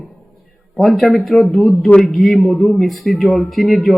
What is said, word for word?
পঞ্চামিত্র দুধ, দই, ঘি, মধু, মিশ্রিত জল, চিনির জল,